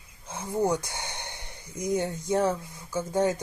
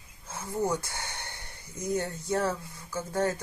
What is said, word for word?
Вот. И я, когда это